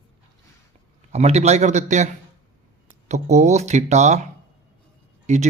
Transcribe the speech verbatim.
अब मल्टीप्लाई कर देते हैं तो कोस थीटा इज